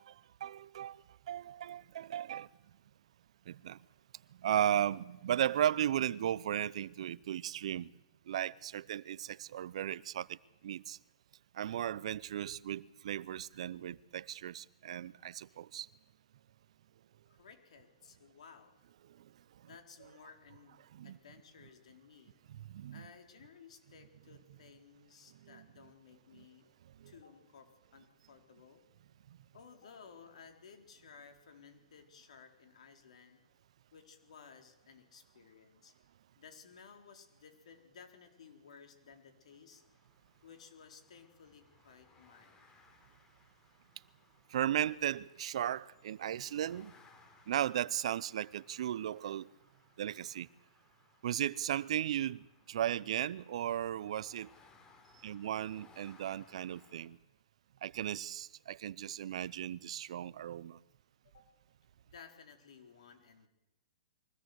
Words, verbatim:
right now. Um, but I probably wouldn't go for anything too too extreme, like certain insects or very exotic meats. I'm more adventurous with flavors than with textures, and I suppose. Crickets, wow. That's more an adventurous than me. I generally stick to things that don't make me too uncomf- uncomfortable. Although I did try fermented shark in Iceland, which was an experience. The smell was defi- definitely worse than the taste, which was thankfully quite mild. Fermented shark in Iceland. Now that sounds like a true local delicacy. Was it something you'd try again, or was it a one and done kind of thing? I can as- I can just imagine the strong aroma. Definitely one and